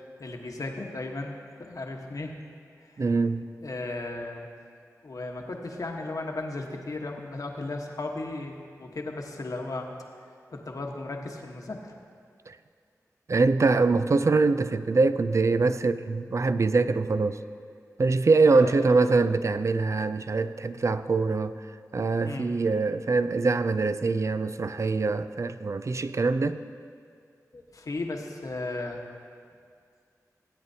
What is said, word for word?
اللي بيذاكر دايما عارفني. امم آه وما كنتش يعني اللي هو انا بنزل كتير رغم ان هو كلها اصحابي وكده، بس اللي هو كنت برضه مركز في المذاكرة. انت مختصرا انت في البداية كنت ايه، بس واحد بيذاكر وخلاص؟ مكانش في اي انشطة مثلا بتعملها؟ مش عارف، بتحب تلعب كورة؟ آه في امم آه، فاهم، اذاعة مدرسية، مسرحية، فاهم؟ مفيش الكلام ده؟ في بس آه